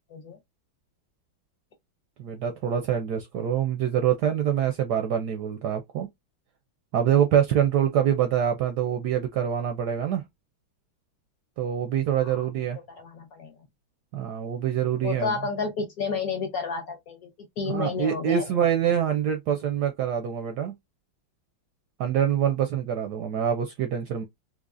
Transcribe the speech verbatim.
तो बेटा थोड़ा सा एडजस्ट करो, मुझे ज़रूरत है, नहीं तो मैं ऐसे बार बार नहीं बोलता आपको। अब देखो पेस्ट कंट्रोल का भी बताया आपने, तो वो भी अभी करवाना पड़ेगा ना, तो वो भी थोड़ा हाँ ज़रूरी वो है। तो करवाना पड़ेगा। हाँ वो भी ज़रूरी वो है तो आप अब। अंकल पिछले महीने भी करवा सकते हैं क्योंकि तीन हाँ महीने इ, हो गए। इस महीने हंड्रेड परसेंट मैं करा दूंगा बेटा, हंड्रेड वन परसेंट करा दूंगा मैं, आप उसकी टेंशन